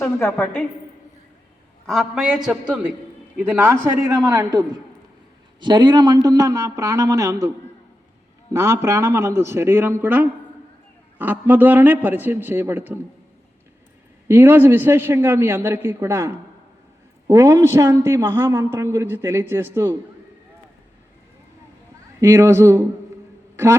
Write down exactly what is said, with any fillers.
కాబట్టి ఆత్మయే చెప్తుంది ఇది నా శరీరం అని అంటుంది. శరీరం అంటుందా నా ప్రాణం అని అందు, నా ప్రాణం అని అందు. శరీరం కూడా ఆత్మ ద్వారానే పరిచయం చేయబడుతుంది. ఈరోజు విశేషంగా మీ అందరికీ కూడా ఓం శాంతి మహామంత్రం గురించి తెలియజేస్తూ ఈరోజు